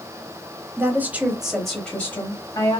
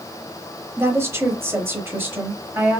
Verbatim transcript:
"That is truth," said Sir Tristram. "I